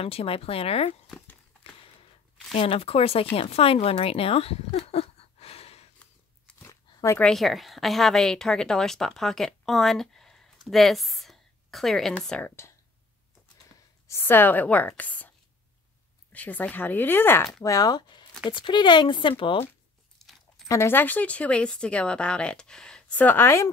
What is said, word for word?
to my planner. And of course I can't find one right now. Like right here. I have a Target Dollar Spot pocket on this clear insert. So it works. She was like, how do you do that? Well, it's pretty dang simple. And there's actually two ways to go about it. So I am